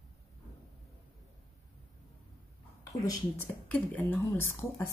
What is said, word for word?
وباش نتاكد بانهم لصقوا